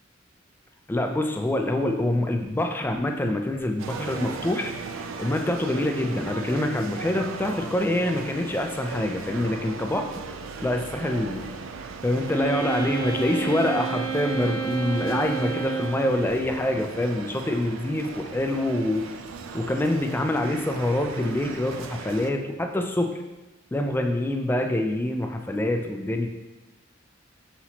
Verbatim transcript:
لأ بُص، هو ال هو ال هو م البحر عامةً لمّا تنزل البحر المفتوح، المَيّة بتاعته جميلة جدًا، أنا باكلمك على البحيرة بتاعة القرية هي ما كانتش أحسن حاجة فاهمني، لكن كبحر لأ الساحل فاهم أنت لا يُعلى عليه، ما تلاقيش ورقة حرفيًا مر م عايمة كده في المَيّة ولا أي حاجة فاهم، الشاطئ نضيف وحلو و وكمان بيتعمل عليه سهرات بالليل كدهوّة وحفلات وحتى الصبح، تلاقي مغنيين بقى جايين وحفلات والدنيا.